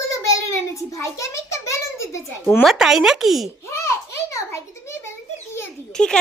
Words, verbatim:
অনেকগুলো বেলুন এনেছি, ভাইকে আমি একটা বেলুন দিতে চাই। ওমা তাই নাকি? হ্যাঁ, এই নাও ভাইকে তুমি এই বেলুনটা দিয়ে দিও। ঠিক আছে।